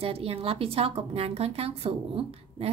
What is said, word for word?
จะยังรับผิดชอบกับงานค่อนข้างสูงนะ